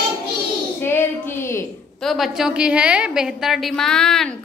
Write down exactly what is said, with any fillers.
शेर की। तो बच्चों की है बेहतर डिमांड।